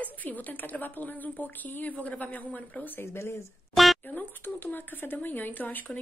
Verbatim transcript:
Mas enfim, vou tentar gravar pelo menos um pouquinho e vou gravar me arrumando pra vocês, beleza? Eu não costumo tomar café da manhã, então acho que eu nem